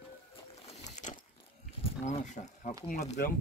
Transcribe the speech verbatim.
Așa, acum dăm